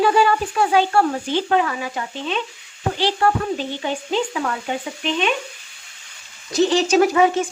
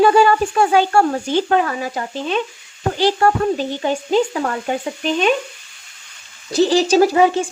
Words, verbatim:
अगर आप इसका जायका मज़ीद बढ़ाना चाहते हैं तो एक कप हम दही का इसमें इस्तेमाल कर सकते हैं। जी एक चम्मच भर के